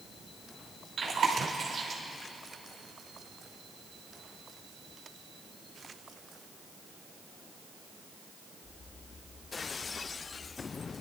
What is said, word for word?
(no speech)